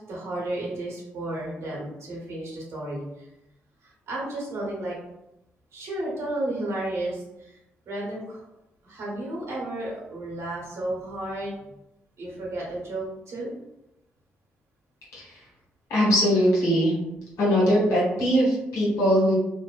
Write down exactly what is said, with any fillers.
the harder it is for them to finish the story. I'm just nodding like, sure, totally hilarious. Random. c- Have you ever laughed so hard you forget the joke too? Absolutely. Another pet peeve, people who